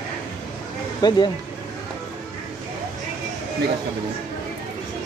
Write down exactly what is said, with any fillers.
Pwede yan. May gas ka ba din?